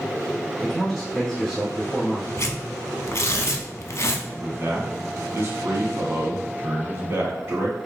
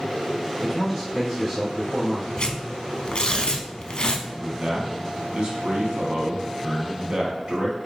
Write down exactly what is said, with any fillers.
You can't just pace yourself before lunch. With that, just free follow, turn back direct